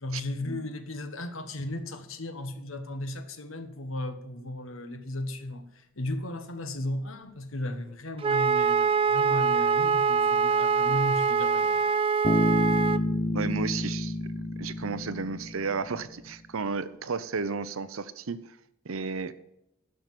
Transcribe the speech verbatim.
Alors, j'ai vu l'épisode un quand il venait de sortir, ensuite j'attendais chaque semaine pour, euh, pour voir le- l'épisode suivant. Et du coup, à la fin de la saison un, parce que j'avais vraiment aimé, j'avais vraiment aimé l'anime, je me suis dit, ah, quand même, je vais déjà l'avoir. Ouais, moi aussi, je- j'ai commencé Demon Slayer à partir quand euh, trois saisons sont sorties et